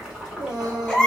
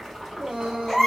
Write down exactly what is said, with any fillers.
(no speech)